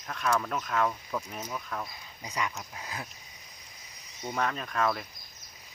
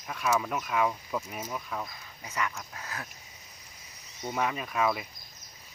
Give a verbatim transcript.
ถ้าขาวมันต้องขาวสดไงมันก็ขาวไม่ทราบครับปูม้ามันยังขาวเลย